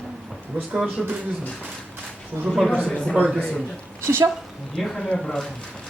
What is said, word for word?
Вы сказали, что перевезли. Уже покупаете сын. Что? Ехали обратно.